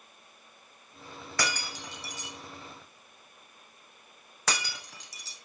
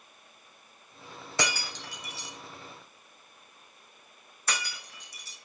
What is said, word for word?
(no speech)